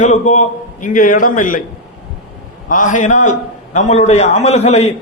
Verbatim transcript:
இங்கே இடம் இல்லை. ஆகையினால் நம்மளுடைய அமல்களை